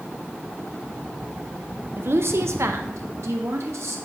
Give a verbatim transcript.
If Lucy is found, do you want her to